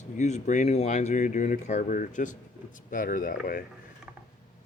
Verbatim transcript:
use brand new lines when you're doing a carburetor. Just it's better that way.